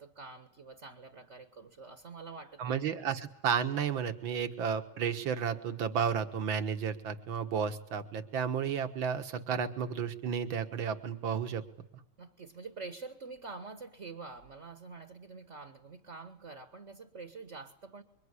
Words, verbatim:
काम किंवा चांगल्या प्रकारे करू शकतो, असं मला वाटत नाही म्हणजे असं कधी-कधी. ताण नाही म्हणत मी, एक अ, प्रेशर राहतो, दबाव राहतो मॅनेजरचा किंवा बॉसचा आपल्या, त्यामुळेही आपल्या सकारात्मक दृष्टीने त्याकडे आपण पाहू शकतो का? नक्कीच. म्हणजे प्रेशर तुम्ही कामाचं ठेवा. मला असं म्हणायचं नाही, की तुम्ही काम नका. तुम्ही काम करा. पण त्याचं प्रेशर जास्त पण